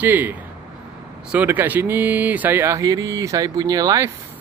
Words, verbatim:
Okay, so dekat sini saya akhiri saya punya live.